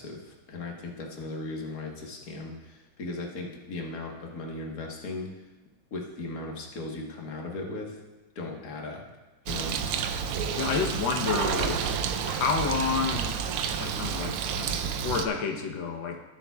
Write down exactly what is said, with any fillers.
And I think that's another reason why it's a scam, because I think the amount of money you're investing with the amount of skills you come out of it with don't add up. Yeah, I just wonder, like, how long, like, four decades ago, like,